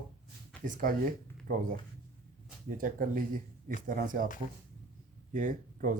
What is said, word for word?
इसका ये ट्राउज़र, ये चेक कर लीजिए, इस तरह से आपको ये ट्राउज़र